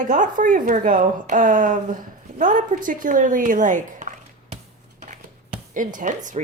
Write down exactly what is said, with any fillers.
I got for you, Virgo, um, not a particularly, like, intense reading.